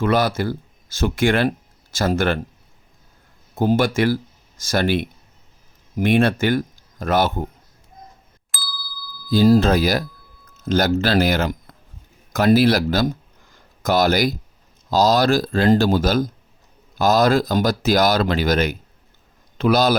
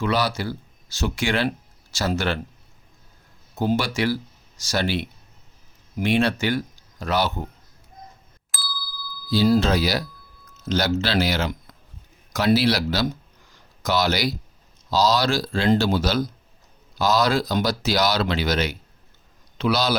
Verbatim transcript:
துலாத்தில் சுக்கிரன் சந்திரன், கும்பத்தில் சனி, மீனத்தில் ராகு. இன்றைய லக்ன நேரம். கன்னி லக்னம் காலை ஆறு ரெண்டு முதல் ஆறு ஐம்பத்தி ஆறு மணி வரை. துலா